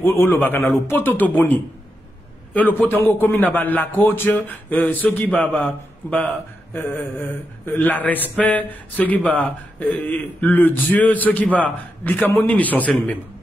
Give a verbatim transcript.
o lo bakana lo poto to boni e lo potango komi na ba la coach ceux qui ba ba ba la respect ceux qui va le Dieu ceux qui va likamoni ni chancel même